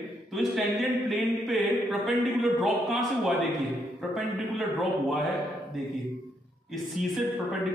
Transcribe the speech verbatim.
तो इस tangent plane पे परपेंडिकुलर ड्रॉप कहां से हुआ, देखिए परपेंडिकुलर ड्रॉप हुआ है, देखिए इस सी से परपेंडिकुलर